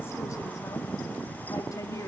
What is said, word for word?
I'll tell you